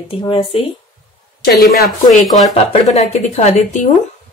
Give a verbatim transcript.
देती हूँ ऐसे ही। चलिए मैं आपको एक और पापड़ बना के दिखा देती हूँ।